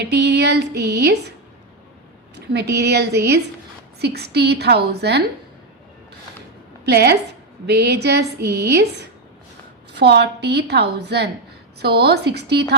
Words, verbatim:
materials is materials is sixty thousand plus wages is forty thousand. So sixty thousand